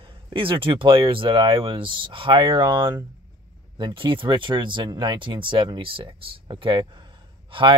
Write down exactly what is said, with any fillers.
These are two players that I was higher on than Keith Richards in nineteen seventy-six, okay? Higher